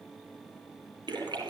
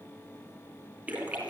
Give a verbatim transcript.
(no speech)